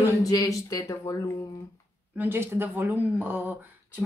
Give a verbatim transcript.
Lungește de volum. Lungește de volum uh, ce